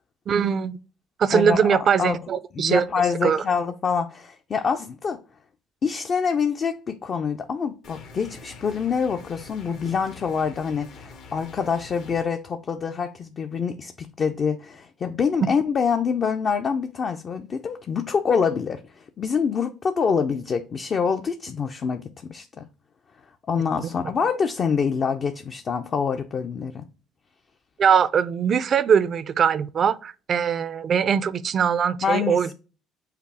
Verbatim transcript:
Hımm. Böyle Hatırladım, yapay a a zekâlı bir şey yapay yapmıştık o. zekâlı falan. Ya, aslında işlenebilecek bir konuydu ama bak geçmiş bölümlere bakıyorsun, bu bilanço vardı, hani, arkadaşları bir araya topladı, herkes birbirini ispikledi. Ya, benim en beğendiğim bölümlerden bir tanesi. Böyle dedim ki bu çok olabilir. Bizim grupta da olabilecek bir şey olduğu için hoşuma gitmişti. Ondan sonra vardır senin de illa geçmişten favori bölümlerin. Ya, büfe bölümüydü galiba. Eee, beni en çok içine alan şey oydu. Hangisi?